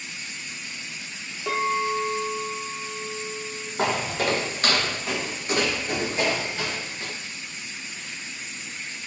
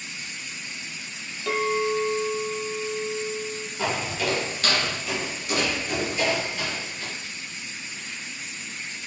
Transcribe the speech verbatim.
(no speech)